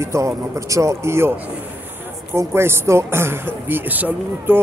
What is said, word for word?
ritorno, perciò io con questo vi saluto.